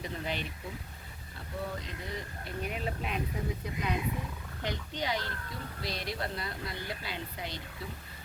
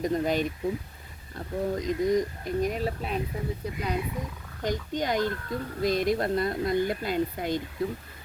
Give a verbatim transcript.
ഇടുന്നതായിരിക്കും. അപ്പോൾ ഇത് എങ്ങനെയുള്ള പ്ലാന്റ്സ് എന്ന് വെച്ചാൽ പ്ലാന്റ്സ് ഹെൽത്തി ആയിരിക്കും, വേര് വന്ന നല്ല പ്ലാന്റ്സ് ആയിരിക്കും.